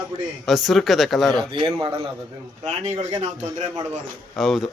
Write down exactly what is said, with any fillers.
ಹಸಿರು ಕದ ಕಲರ್. ಅದೇನ್ ಮಾಡಲ್ಲ, ಪ್ರಾಣಿಗಳಿಗೆ ನಾವು ತೊಂದರೆ ಮಾಡಬಾರ್ದು. ಹೌದು.